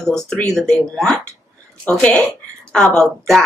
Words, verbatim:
those three that they want. Okay, how about that?